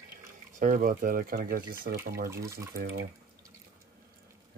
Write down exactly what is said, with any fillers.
Sorry about that, I kind of got you set up on my juicing table.